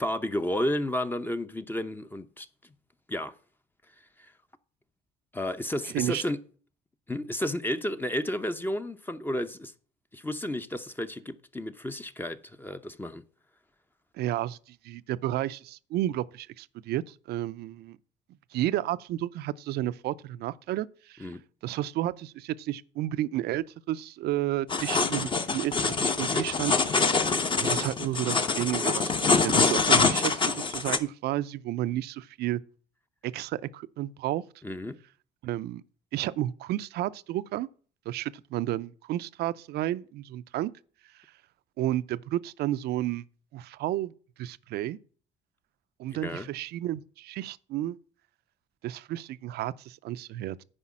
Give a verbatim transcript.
farbige Rollen waren dann irgendwie drin und ja. Äh, ist das, ist das, ein, hm? ist das ein ältere, eine ältere Version von, oder ist, ist, ich wusste nicht, dass es welche gibt, die mit Flüssigkeit äh, das machen. Ja, also die, die, der Bereich ist unglaublich explodiert. Ähm, jede Art von Drucker hat so seine Vorteile und Nachteile. Mhm. Das, was du hattest, ist jetzt nicht unbedingt ein älteres äh, Dichten, ein älteres Technologiestand. Das ist halt nur so das Ding, was sozusagen quasi, wo man nicht so viel extra Equipment braucht. Mhm. Ähm, ich habe einen Kunstharzdrucker. Da schüttet man dann Kunstharz rein in so einen Tank. Und der benutzt dann so ein U V-Display, um dann ja. die verschiedenen Schichten des flüssigen Harzes anzuhärten.